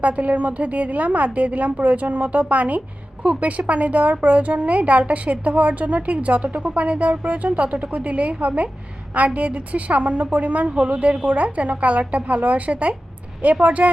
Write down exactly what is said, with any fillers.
পাতিলের মধ্যে দিয়ে দিলাম আর দিয়ে দিলাম প্রয়োজন মতো পানি। খুব বেশি পানি দেওয়ার প্রয়োজন নেই, ডালটা সেদ্ধ হওয়ার জন্য ঠিক যতটুকু পানি দেওয়ার প্রয়োজন ততটুকু দিলেই হবে। আর দিয়ে দিচ্ছি সামান্য পরিমাণ হলুদের গুঁড়া যেন কালারটা ভালো আসে তাই। এ পর্যায়ে